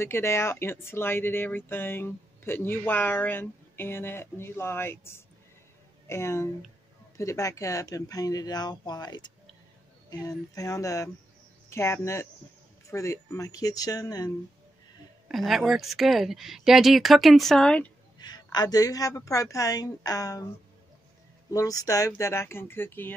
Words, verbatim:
Took it out, insulated everything, put new wiring in it, new lights, and put it back up and painted it all white. And found a cabinet for the my kitchen, and and that uh, works good. Dad, do you cook inside? I do have a propane um, little stove that I can cook in.